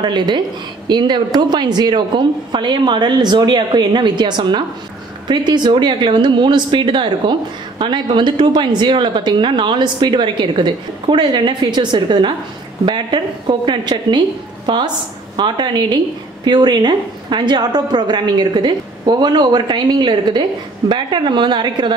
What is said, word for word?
Model இது. இந்த two point ஜீரோக்கும் பழைய மாடல் ஜோடியாக்கும் என்ன வித்தியாசம்னா, பிரீத்தி ஜோடியாக்கில் வந்து மூணு ஸ்பீடு தான் இருக்கும். ஆனால் இப்போ வந்து டூ பாயிண்ட் ஜீரோவில் பார்த்தீங்கன்னா நாலு ஸ்பீடு வரைக்கும் இருக்குது. கூட இதில் என்ன ஃபீச்சர்ஸ் இருக்குதுன்னா, batter, coconut chutney, pass, auto needing, பியூரின்னு அஞ்சு ஆட்டோ ப்ரோக்ராமிங் இருக்குது. ஒவ்வொன்றும் ஒவ்வொரு டைமிங்கில் இருக்குது. பேட்டர் நம்ம வந்து அரைக்கிறதா